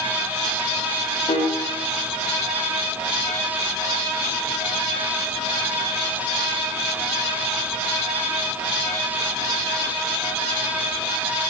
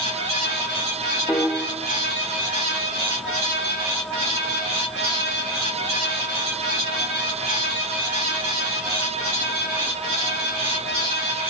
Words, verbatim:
(no speech)